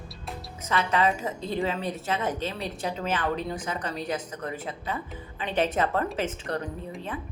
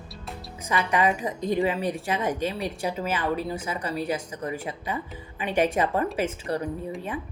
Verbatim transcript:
सात आठ हिरव्या मिरच्या घालते. मिरच्या तुम्ही आवडीनुसार कमी जास्त करू शकता आणि त्याची आपण पेस्ट करून घेऊया.